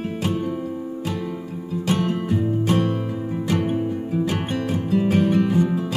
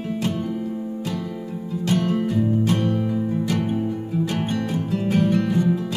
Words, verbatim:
(no speech)